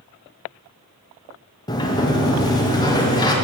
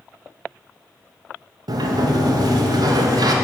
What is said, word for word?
(no speech)